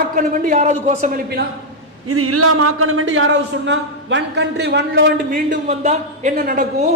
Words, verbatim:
ஆக்கணும் என்று யாராவது கோஷம் எழுப்பினா, இது இல்லாம ஆக்கணும் என்று யாராவது சொன்னா, ஒன் கண்ட்ரி ஒன் லா மீண்டும் வந்தா என்ன நடக்கும்?